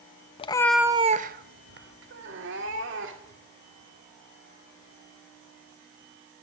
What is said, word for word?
(no speech)